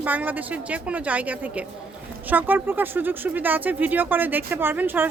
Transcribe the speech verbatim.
বাংলাদেশের যে কোনো জায়গা থেকে সকল প্রকার সুযোগ সুবিধা আছে, ভিডিও করে দেখতে পারবেন।